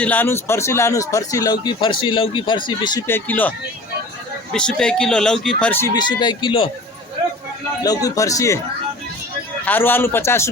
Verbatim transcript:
लानुहोस् फर्सी लानुहोस् फर्सी लौकी फर्सी लौकी फर्सी बीस रुपये किलो बीस रुपये किलो लौकी फर्सी बीस रुपये किलो लौकी फर्सी थारू आलू पचास